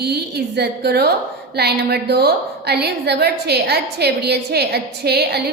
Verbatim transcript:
की इज्जत करो। लाइन नंबर दो, अलिफ जबर छे, अच्छे बड़िए छे, अच्छे अलिफ